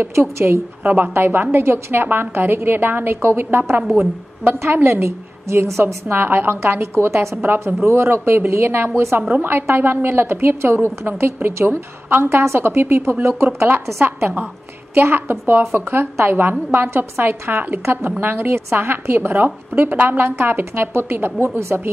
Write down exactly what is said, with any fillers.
จุกจีระบาดไต้หวันได้ยกชนะบ้านการิกเรดาในโควิดดับประบุนบันท้ายเลยนี่ยิงสมสนาไอองการนิโกแต่สำหรับสำรู้โรคเปเบลียนามวยสำรุมไอไต้หวันเมียนลัตเพียบเจ้ารวมขนมกิจประชุมองการสกปรกพิภพโลกกรุบกะละจะสะแต่งออกแกหักตมปอฝึกไต้หวันบ้านจบไซทาหรือขัดลำนางเรียสาหะเพียบรบด้วยประดามร่างกายเป็นไงปกติดับบุญอุสพี